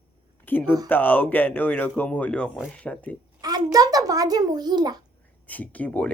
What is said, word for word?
কিন্তু তাও কেন এরকম হলো আমার সাথে? একদম তো বাজে মহিলা। ঠিকই বলে